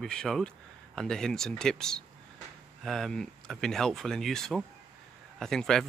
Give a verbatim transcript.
we've showed and the hints and tips um, have been helpful and useful. I think for every